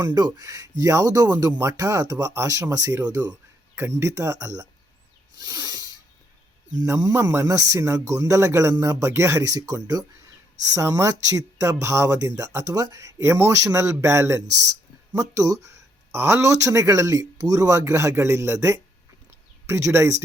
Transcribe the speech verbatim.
ಕೊಂಡು ಯಾವುದೋ ಒಂದು ಮಠ ಅಥವಾ ಆಶ್ರಮ ಸೇರೋದು ಖಂಡಿತ ಅಲ್ಲ. ನಮ್ಮ ಮನಸ್ಸಿನ ಗೊಂದಲಗಳನ್ನು ಬಗೆಹರಿಸಿಕೊಂಡು ಸಮಚಿತ್ತ ಭಾವದಿಂದ ಅಥವಾ ಎಮೋಷನಲ್ ಬ್ಯಾಲೆನ್ಸ್ ಮತ್ತು ಆಲೋಚನೆಗಳಲ್ಲಿ ಪೂರ್ವಾಗ್ರಹಗಳಿಲ್ಲದೆ ಪ್ರಿಜುಡೈಸ್ಡ್